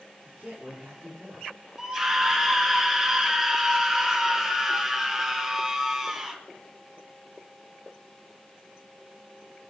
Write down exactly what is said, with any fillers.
Get what happened first.